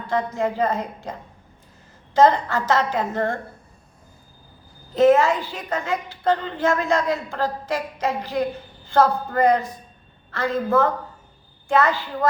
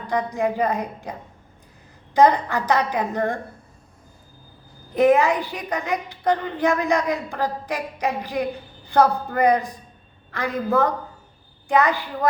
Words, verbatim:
हातातल्या ज्या आहेत त्या. तर आता त्यांना ए आयशी कनेक्ट करून घ्यावी लागेल प्रत्येक त्यांचे सॉफ्टवेअर्स, आणि मग त्याशिवाय